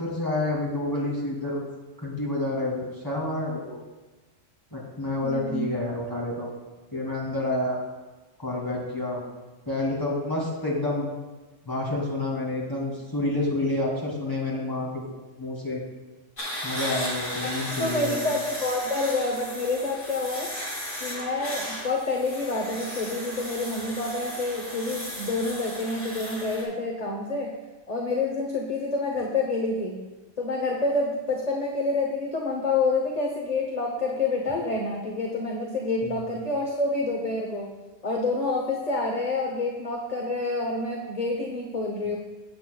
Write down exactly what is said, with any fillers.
उधर से आया, अभी दो गली से इधर घंटी बजा रहे हैं, शर्म आ रहा है। बट मैं बोला ठीक है उठा लेता हूँ। फिर मैं अंदर आया, कॉल बैक किया। पहले तो मस्त एकदम भाषण सुना मैंने, एकदम सुरीले सुरीले अक्षर सुने मैंने माँ के मुँह से। मजा आया। तो मेरे साथ बहुत बार हुआ है, बट मेरे साथ क्या हुआ है कि मैं बहुत पहले की बात है, छोटी थी तो मेरे मम्मी पापा से पुलिस दोनों करते हैं, तो दोनों गए रहते हैं काम से, और मेरे उस दिन छुट्टी थी तो मैं घर पे अकेली थी। तो मैं घर पे जब बचपन में अकेले रहती थी तो मम्मी पापा बोलते थे कि ऐसे गेट लॉक करके बेटा रहना, ठीक है। तो मैंने से गेट लॉक करके और सो गई दोपहर को, और दोनों ऑफिस से आ रहे हैं और गेट नॉक कर रहे हैं और मैं गेट ही नहीं खोल रही हूँ।